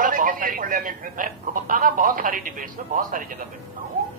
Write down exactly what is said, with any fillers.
बहुत सारी बहुत सारी डिबेट्स में बहुत सारी जगह बैठता हूँ।